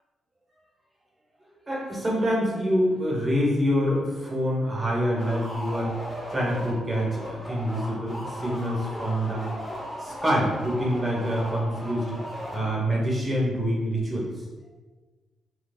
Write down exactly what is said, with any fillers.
And sometimes you uh, raise your phone higher like you are trying to catch uh, invisible signals from the sky, looking like a confused uh, magician doing rituals.